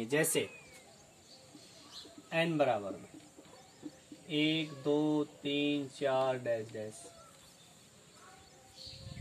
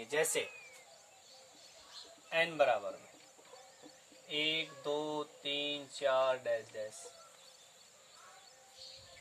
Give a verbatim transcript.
जैसे n बराबर में एक दो तीन चार डैश डैश